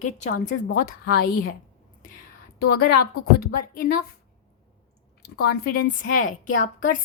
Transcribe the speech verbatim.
के चांसेस बहुत हाई है। तो अगर आपको खुद पर इनफ कॉन्फिडेंस है कि आप कर